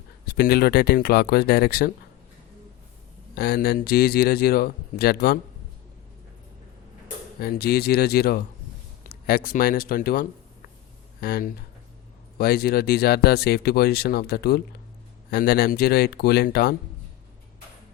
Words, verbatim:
spindle rotate in clockwise direction, and then G zero zero Z one and G zero zero X minus twenty-one and Y zero. These are the safety position of the tool. And then M zero eight coolant on.